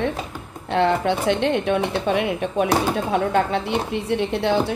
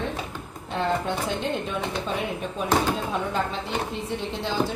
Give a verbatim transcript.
আপনারা চাইলে এটাও নিতে পারেন। এটা কোয়ালিটিটা ভালো, ঢাকনা দিয়ে ফ্রিজে রেখে দেওয়া যায়।